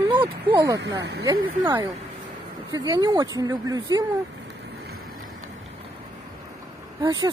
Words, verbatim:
Ну вот холодно, я не знаю. Я не очень люблю зиму. А сейчас